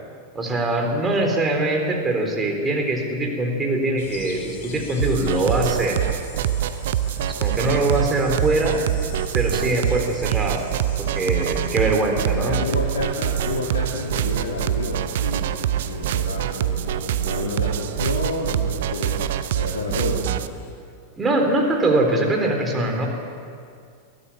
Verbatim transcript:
O sea, no necesariamente, pero sí, tiene que discutir contigo y tiene que discutir contigo, lo va a hacer. Como que no lo va a hacer afuera, pero sí en puertas cerradas, porque qué vergüenza, ¿no? No, no tanto golpes, depende de la persona, ¿no?